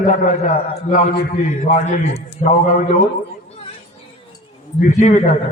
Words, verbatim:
लाल मिरची वाढलेली गावोगावी देऊन मिरची विकायची.